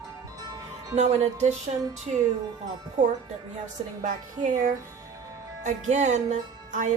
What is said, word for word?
Now, in addition to uh, pork that we have sitting back here, again, I